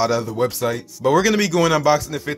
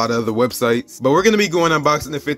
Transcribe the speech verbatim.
lot of other websites. But we're going to be going unboxing the fifteen